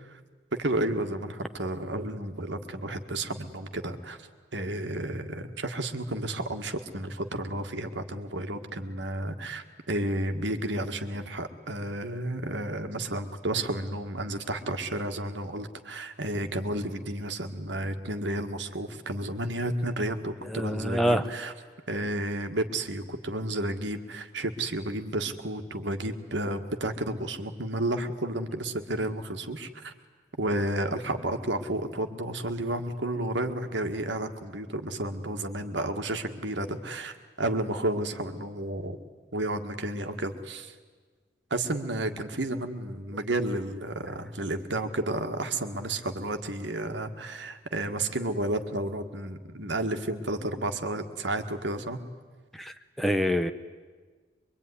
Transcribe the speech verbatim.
فاكر ايوه زمان حتى قبل الموبايلات كان الواحد بيصحى من النوم كده. آه، مش عارف، حاسس انه كان بيصحى انشط من الفتره اللي هو فيها بعد الموبايلات. كان آه، آه، بيجري علشان يلحق. آه، آه، مثلا كنت بصحى من النوم انزل تحت على الشارع زي ما انت ما قلت. آه، كان والدي بيديني مثلا آه، اتنين ريال مصروف. كانوا زمان يا اتنين ريال دول كنت بنزل اجيب آه آه، بيبسي، وكنت بنزل اجيب شيبسي، وبجيب بسكوت، وبجيب آه، بتاع كده بقسماط مملح، وكل ده ممكن لسه اتنين ريال ما خلصوش. والحق بقى اطلع فوق اتوضى واصلي واعمل كل اللي ورايا، واروح جاي ايه قاعد على الكمبيوتر مثلا اللي هو زمان بقى ابو شاشه كبيره ده، قبل ما اخويا يصحى من النوم و- ويقعد مكاني او كده. حاسس ان كان في زمان مجال لل... للابداع وكده، احسن ما نصحى دلوقتي آه، آه، ماسكين موبايلاتنا ونقعد نقلب فيهم ثلاث اربع ساعات ساعات وكده، صح؟ آه،